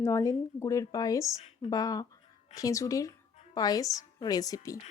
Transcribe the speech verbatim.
নলেন গুড়ের পায়েস বা খেজুরের পায়েস রেসিপি।